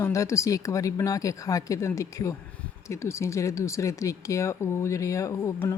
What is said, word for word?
ਆਉਂਦਾ ਤੁਸੀਂ ਇੱਕ ਵਾਰੀ ਬਣਾ ਕੇ ਖਾ ਕੇ ਤਾਂ ਦੇਖਿਓ ਤੇ ਤੁਸੀਂ ਜਿਹੜੇ ਦੂਸਰੇ ਤਰੀਕੇ ਆ ਉਹ ਜਿਹੜੇ ਆ ਉਹ ਬਣਾ